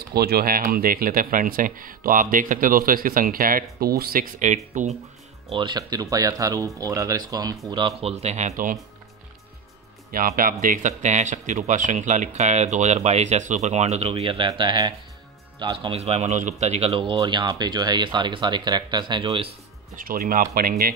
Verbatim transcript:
इसको जो है हम देख लेते हैं फ्रंट से। तो आप देख सकते हैं दोस्तों इसकी संख्या है टू सिक्स एट टू और शक्ति रूपा यथारूप। और अगर इसको हम पूरा खोलते हैं तो यहाँ पे आप देख सकते हैं शक्ति रूपा श्रृंखला लिखा है, दो हज़ार बाईस जैसे सुपर कमांडो ध्रुवीय रहता है, राज कॉमिक्स बाय मनोज गुप्ता जी का लोगो। और यहाँ पे जो है ये सारे के सारे कैरेक्टर्स हैं जो इस स्टोरी में आप पढ़ेंगे।